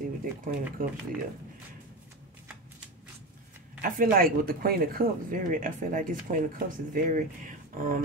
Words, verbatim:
See what that Queen of Cups is. I feel like with the Queen of Cups, very. I feel like this Queen of Cups is very um,